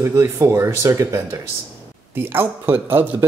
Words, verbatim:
specifically for circuit benders. The output of the